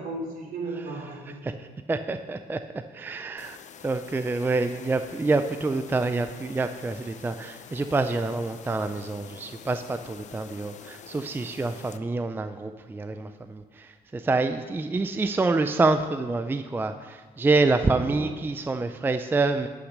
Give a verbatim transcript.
Donc, euh, ouais, il n'y a, il y a plus trop de temps, il n'y a, plus- il y a plus assez de temps. Et je passe généralement mon temps à la maison, je ne passe pas trop de temps dehors. Sauf si je suis en famille, on a un groupe, oui, avec ma famille. C'est ça, ils, ils- ils sont le centre de ma vie, quoi. J'ai la famille qui sont mes frères et sœurs,